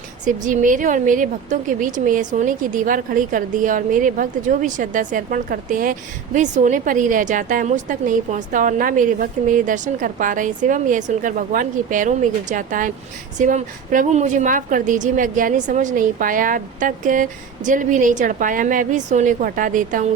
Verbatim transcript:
शिव जी, मेरे और मेरे भक्तों के बीच में यह सोने की दीवार खड़ी कर दी है और मेरे भक्त जो भी श्रद्धा से अर्पण करते हैं वे सोने पर ही रह जाता है, मुझ तक नहीं पहुंचता और ना मेरे भक्त मेरे दर्शन कर पा रहे हैं। शिवम यह सुनकर भगवान के पैरों में गिर जाता है। शिवम, प्रभु मुझे माफ़ कर दीजिए, मैं अज्ञानी समझ नहीं पाया, अब तक जल भी नहीं चढ़ पाया, मैं अभी सोने को हटा देता हूँ।